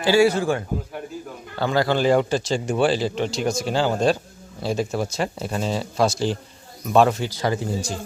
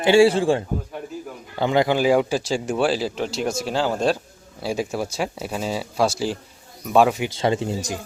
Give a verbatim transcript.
এটা থেকে শুরু করেন। আমরা এখন লেআউটটা চেক দেবো এটা একটু ঠিক আছে কিনা আমাদের। দেখতে পাচ্ছেন এখানে ফার্স্টলি বারো ফিট সাড়ে তিন ইঞ্চি।